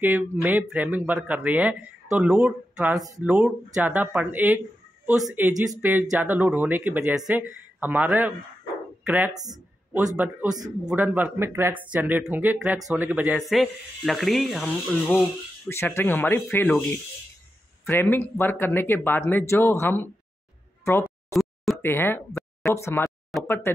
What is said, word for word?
के में framing work कर रहे हैं तो लोड ट्रांस लोड ज़्यादा पड़ एक उस एजिस पे ज़्यादा लोड होने की वजह से हमारे क्रैक्स उस बर, उस वुडन वर्क में क्रैक्स जनरेट होंगे। क्रैक्स होने की वजह से लकड़ी हम वो शटरिंग हमारी फेल होगी। फ्रेमिंग वर्क करने के बाद में जो हम प्रॉप करते हैं प्रॉप्स हमारे प्रॉपर